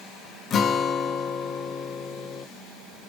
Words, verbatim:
(no speech)